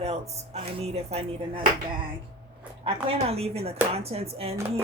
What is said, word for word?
else I need if I need another bag. I plan on leaving the contents in here.